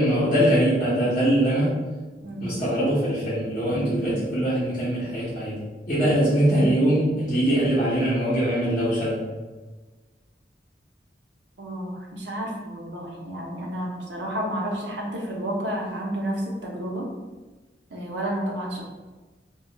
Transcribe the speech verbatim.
ما هو ده الغريب بقى، ده ده اللي انا مم. مستغربه في الفيلم، اللي هو انتوا دلوقتي كل واحد مكمل حياته عادي، ايه بقى لازمتها اليوم اللي يجي يقلب علينا المواجع ويعمل دوشة ده؟ اه مش عارفة والله، يعني أنا بصراحة ما أعرفش حد في الواقع عنده نفس التجربة. آه، ولا أنا طبعا